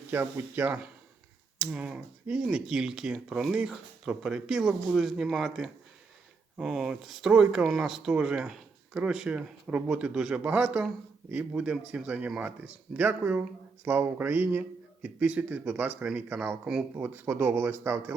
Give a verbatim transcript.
буття. От. І не тільки про них, про перепілок буду знімати. От. Стройка у нас теж. Коротше, роботи дуже багато і будемо цим займатися. Дякую, слава Україні! Підписуйтесь, будь ласка, на мій канал. Кому сподобалось, ставте лайк.